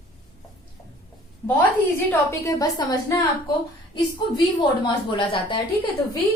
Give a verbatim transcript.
बहुत ही easy topic है, बस समझना है आपको। इसको वी वर्ड मास बोला जाता है, ठीक है। तो वी